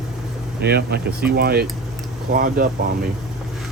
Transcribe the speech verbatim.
Yeah, I can see why it clogged up on me.